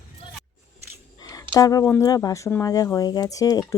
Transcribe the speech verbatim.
তারপর বন্ধুরা বাসন মাজা হয়ে গেছে, একটু